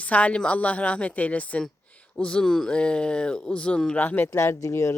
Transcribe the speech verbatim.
Salim Allah rahmet eylesin. Uzun e, uzun rahmetler diliyoruz.